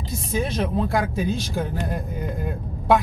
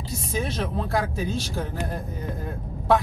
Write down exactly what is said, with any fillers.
que seja uma característica, né, é, é,